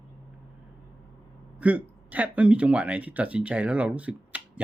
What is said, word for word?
คือแทบไม่มีจังหวะไหนที่ตัดสินใจแล้วเรารู้สึก